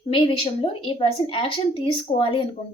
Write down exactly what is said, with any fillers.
మీ విషయంలో ఈ person action తీసుకోవాలి అనుకుంటున్నారు.